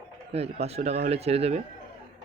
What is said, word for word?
ঠিক আছে, পাঁচশো টাকা হলে ছেড়ে দেবে।